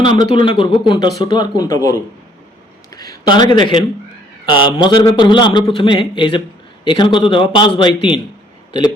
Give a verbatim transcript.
আমরা তুলনা করব কোনটা ছোট আর কোনটা বড়। তার আগে দেখেন মজার ব্যাপার হলো আমরা প্রথমে এই যে এখানে কত দেওয়া পাঁচ বাই তিন, তাহলে